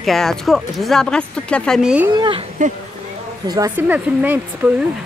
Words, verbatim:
En tout cas, je vous embrasse toute la famille. Je vais essayer de me filmer un petit peu.